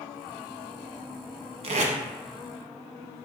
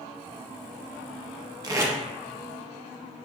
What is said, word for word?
(no speech)